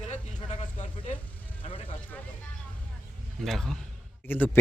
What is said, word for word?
তিনশো টাকা স্কোয়ার ফিটে আমি ওটা কাজ করে দেবো। দেখো কিন্তু